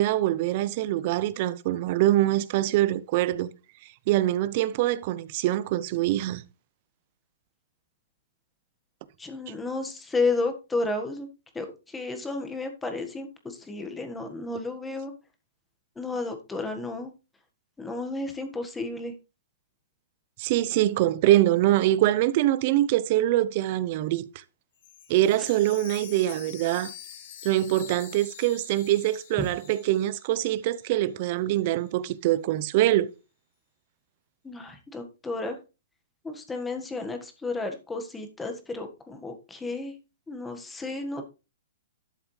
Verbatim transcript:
pueda volver a ese lugar y transformarlo en un espacio de recuerdo y al mismo tiempo de conexión con su hija. Yo no sé, doctora, creo que eso a mí me parece imposible, no, no lo veo. No, doctora, no, no es imposible. Sí, sí, comprendo, no, igualmente no tienen que hacerlo ya ni ahorita. Era solo una idea, ¿verdad? Lo importante es que usted empiece a explorar pequeñas cositas que le puedan brindar un poquito de consuelo. Ay, doctora, usted menciona explorar cositas, pero ¿cómo qué? No sé, no,